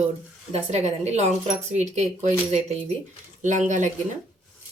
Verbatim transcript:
దసరా కదండి, long frocks వీటికే ఎక్కువ యూజ్ అవుతాయి. ఇవి లంగా లగ్గిన